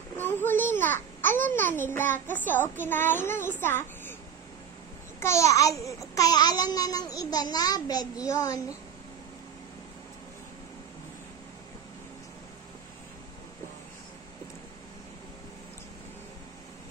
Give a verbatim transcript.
Nung huli na, alam na nila kasi o kinain ng isa, kaya, al kaya alam na ng iba na bread yun.